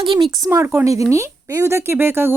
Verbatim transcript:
ಹಾಗೆ ಮಿಕ್ಸ್ ಮಾಡ್ಕೊಂಡಿದ್ದೀನಿ. ಬೇಯುವುದಕ್ಕೆ ಬೇಕಾಗುವ